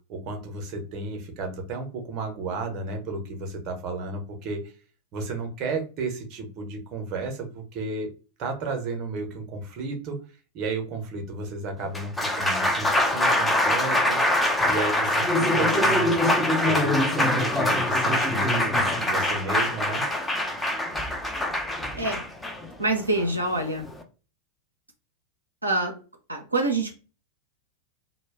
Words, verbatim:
o quanto você tem ficado até um pouco magoada, né, pelo que você está falando, porque você não quer ter esse tipo de conversa, porque tá trazendo meio que um conflito, e aí o conflito vocês acabam não ficando mais em cima, e aí você Quer dizer, você tem que conseguir uma evolução da sua vida, você mesma, né? É, mas veja, olha, ah, ah, quando a gente